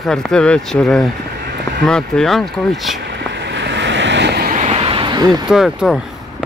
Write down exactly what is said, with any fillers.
H R T večere Mate Janković. I to je to.